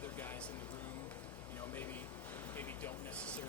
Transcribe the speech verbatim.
Other guys in the room, you know, maybe maybe don't necessarily